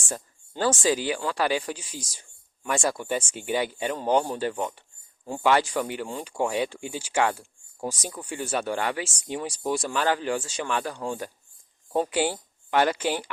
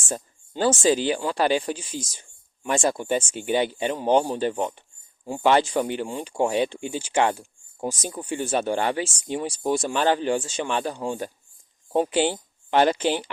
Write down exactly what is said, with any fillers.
Essa não seria uma tarefa difícil, mas acontece que Greg era um mórmon devoto, um pai de família muito correto e dedicado, com cinco filhos adoráveis e uma esposa maravilhosa chamada Rhonda, com quem, para quem